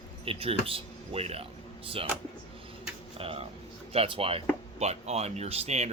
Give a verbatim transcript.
it droops way down. So uh, that's why. But on your standard